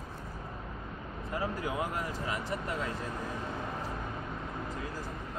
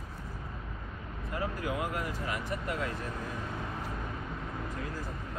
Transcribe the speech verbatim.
사람들이 영화관을 잘 안 찾다가 이제는 재밌는 작품